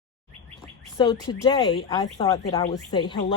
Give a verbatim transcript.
So today I thought that I would say hello